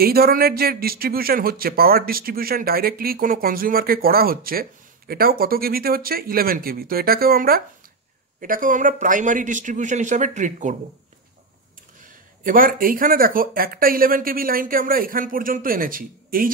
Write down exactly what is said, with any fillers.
এই ধরনের যে ডিস্ট্রিবিউশন হচ্ছে, পাওয়ার ডিস্ট্রিবিউশন ডাইরেক্টলি কোনো কনজিউমারকে করা হচ্ছে, এটাও কত কেভিতে হচ্ছে? Eleven KV. তো এটাকেও আমরা এটাকেও আমরা প্রাইমারি ডিস্ট্রিবিউশন হিসাবে ট্রিট করব। এবার এইখানে দেখো একটা ইলেভেন কেভি লাইনকে আমরা এখান পর্যন্ত এনেছি, এই